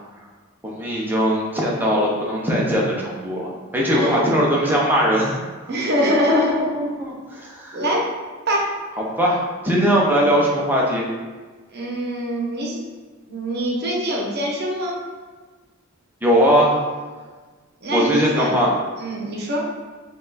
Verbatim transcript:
我们已经见到了不能再见的程度了。哎，这个话听着那么像骂人。来吧。好吧，今天我们来聊什么话题？嗯，你你最近有健身吗？有啊。我最近的话，嗯，你说。